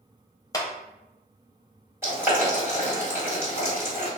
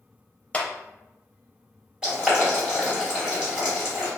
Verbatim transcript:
(no speech)